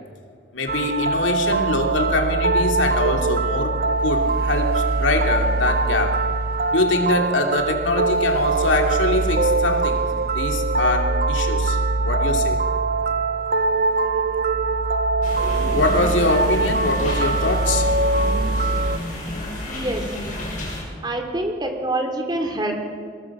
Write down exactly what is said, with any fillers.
Maybe innovation, local communities, and also more could help brighter that gap. Do you think that uh, the technology can also actually fix something? These are issues. What do you say? What was your opinion? What was your thoughts? Yes, I think technology can help,